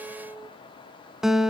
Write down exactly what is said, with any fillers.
(no speech)